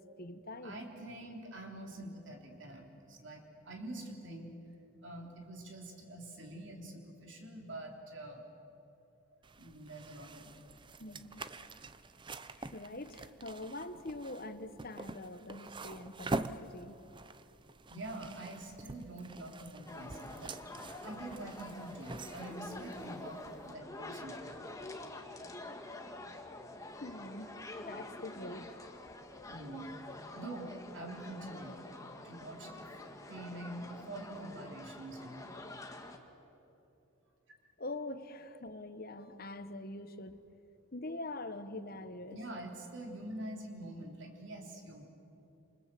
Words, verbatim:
deep dive? I think I'm more sympathetic than I was. Like, I used to think um, it was just uh, silly and superficial, but uh, there's a lot more. Yeah. Right. Uh, once you understand uh, the history and complexity. Yeah, I still don't love it for myself. I think I want to do this. I was Hmm, that's the way. No, I will continue to watch the feeling for the conversations. Oh, uh, yeah, as uh, you should. They are uh, hilarious. Yeah, it's the humanizing moment. Like, yes, you.